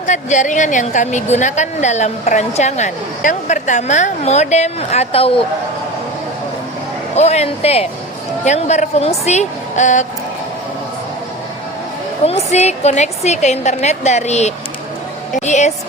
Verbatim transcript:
Jaringan yang kami gunakan dalam perancangan. Yang pertama, modem atau O N T yang berfungsi uh, fungsi koneksi ke internet dari I S